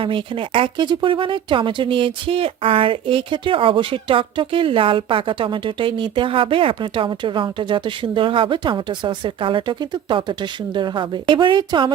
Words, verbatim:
আমি এখানে এক কেজি পরিমাণে টমেটো নিয়েছি, আর এই ক্ষেত্রে অবশ্যই টকটকে লাল পাকা টমেটোটাই নিতে হবে। আপনার টমেটোর রংটা যত সুন্দর হবে টমেটো সসের কালারটাও কিন্তু ততটা সুন্দর হবে। এবারে টমেটো